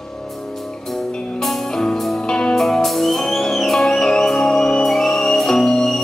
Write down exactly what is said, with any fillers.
(no speech)